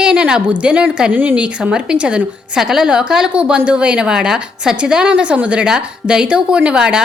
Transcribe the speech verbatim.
అయిన నా బుద్ధెలను కనిని నీకు సమర్పించదను. సకల లోకాలకు బంధువైన వాడా, సచ్చిదానంద సముద్రుడా, దయతో కూడినవాడా,